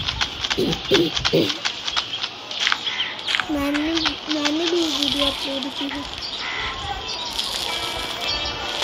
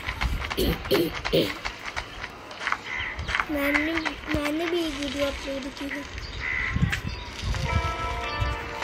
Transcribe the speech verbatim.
मैंने मैंने भी वीडियो अपलोड की है।